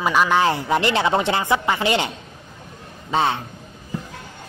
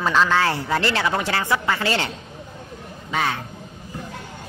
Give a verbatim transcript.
mình online và nít này có phong trang xuất ba cái này bà